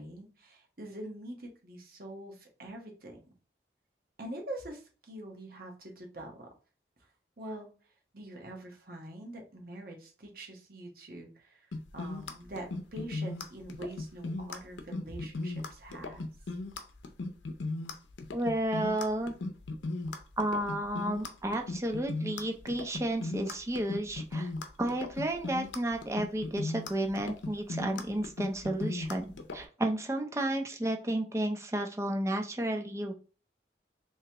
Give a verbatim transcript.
crying, this immediately solves everything. And it is a skill you have to develop. Well, do you ever find that marriage teaches you to um, that patience in ways no other relationships has? Well, um, absolutely, patience is huge. I've learned that not every disagreement needs an instant solution, and sometimes letting things settle naturally